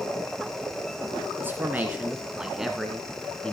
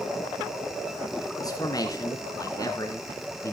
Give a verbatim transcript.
This formation, like everything